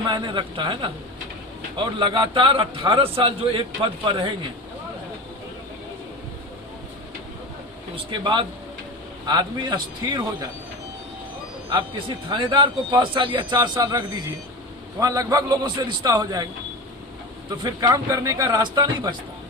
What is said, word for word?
मायने रखता है ना। और लगातार अठारह साल जो एक पद पर रहेंगे तो उसके बाद आदमी अस्थिर हो जाता है। आप किसी थानेदार को पाँच साल या चार साल रख दीजिए तो वहाँ लगभग लोगों से रिश्ता हो जाएगा, तो फिर काम करने का रास्ता नहीं बचता।